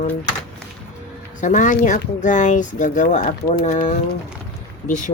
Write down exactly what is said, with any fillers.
Samahan niyo ako guys, gagawa ako ng